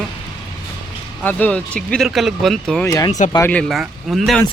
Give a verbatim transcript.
ಅದು ಚಿಕ್ಕಬಿದ್ರ ಕಲ್ಲಿಗೆ ಬಂತು, ಹ್ಯಾಂಡ್ಸಪ್ ಆಗಲಿಲ್ಲ. ಒಂದೇ ಒಂದು